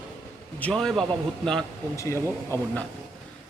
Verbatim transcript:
জয় বাবা ভূতনাথ, পৌঁছে যাব অমরনাথ।